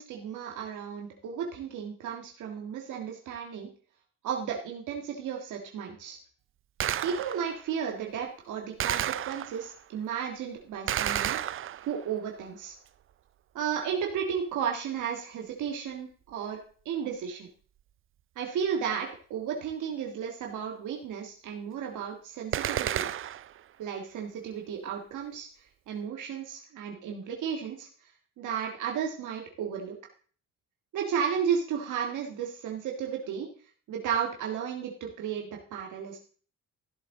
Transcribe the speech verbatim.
stigma around overthinking comes from a misunderstanding of the intensity of such minds. People might fear the depth or the consequences imagined by someone who overthinks, uh, interpreting caution as hesitation or indecision. I feel that overthinking is less about weakness and more about sensitivity, like sensitivity outcomes, emotions, and implications that others might overlook. The challenge is to harness this sensitivity without allowing it to create a paralysis.